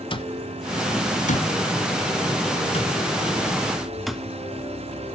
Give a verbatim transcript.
(no speech)